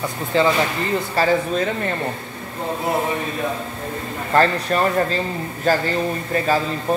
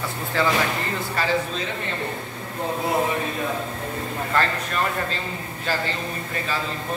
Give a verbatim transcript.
As costelas daqui, os caras é zoeira mesmo, ó. Cai no chão, já vem, já vem o empregado limpando.